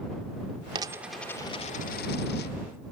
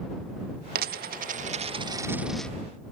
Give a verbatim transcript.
(no speech)